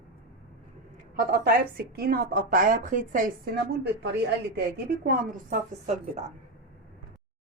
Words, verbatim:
هتقطعيها بسكينه، هتقطعيها بخيط زي السينابول بالطريقه اللي تعجبك، وهنرصها في الصاج بتاعنا.